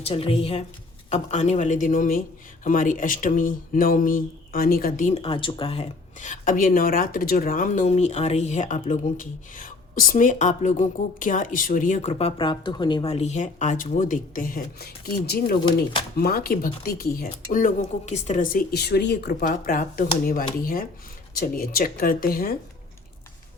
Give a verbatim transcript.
चल रही है। अब आने वाले दिनों में हमारी अष्टमी नवमी आने का दिन आ चुका है। अब ये नवरात्र जो रामनवमी आ रही है आप लोगों की, उसमें आप लोगों को क्या ईश्वरीय कृपा प्राप्त होने वाली है, आज वो देखते हैं कि जिन लोगों ने माँ की भक्ति की है उन लोगों को किस तरह से ईश्वरीय कृपा प्राप्त होने वाली है। चलिए चेक करते हैं।